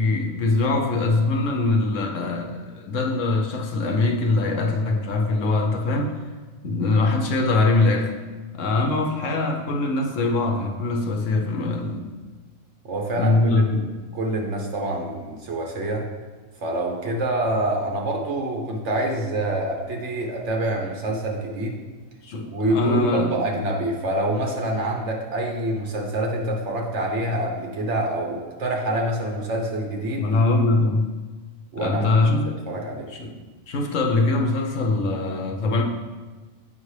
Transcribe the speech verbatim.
بيزرعوا في أظن إن ال- ده الشخص الأمريكي اللي هيقتلك، مش عارف اللي هو أنت فاهم، محدش هيقدر عليه من الآخر. أما هو في الحقيقة كل الناس زي بعض، يعني كل الناس سواسية في الم... هو فعلا كل ال... كل الناس طبعا سواسية. فلو كده انا برضو كنت عايز ابتدي اتابع مسلسل جديد شو ويكون برضو أنا اجنبي. فلو مثلا عندك اي مسلسلات انت اتفرجت عليها قبل كده، او اقترح عليا مثلا مسلسل ما جديد أنا هقول لك. وانا أنت ممكن شفت اتفرج عليه. شفت قبل كده مسلسل آه، زمان